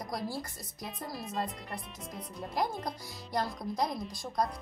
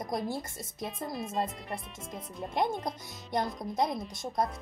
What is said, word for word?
Такой микс специй, называется как раз таки специи для пряников. Я вам в комментарии напишу, как